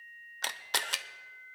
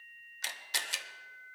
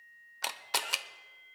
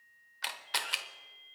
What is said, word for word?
(no speech)